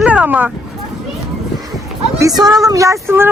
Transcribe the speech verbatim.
Ama bir soralım, yaş sınırı